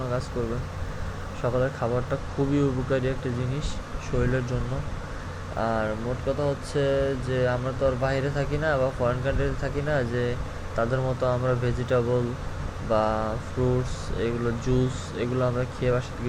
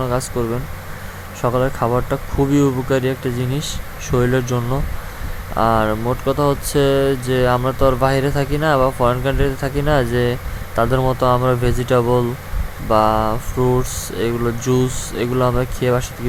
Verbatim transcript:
কাজ করবেন। সকালের খাবারটা খুবই উপকারী একটা জিনিস শরীরের জন্য। আর মোট কথা হচ্ছে যে আমরা তো আর বাইরে থাকি না বা ফরেন কান্ট্রিতে থাকি না যে তাদের মতো আমরা ভেজিটেবল বা ফ্রুটস এগুলো জুস এগুলো আমরা খেয়ে বাসা